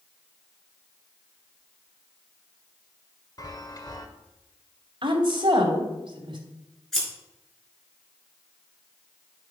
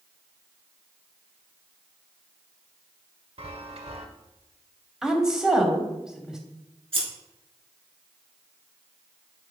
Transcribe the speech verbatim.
And so, said Mister